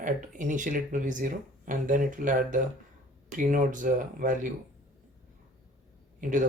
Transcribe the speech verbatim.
at initially it will be zero, and then it will add the pre node's uh, value into the